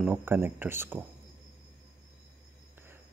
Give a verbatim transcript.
Connectors को।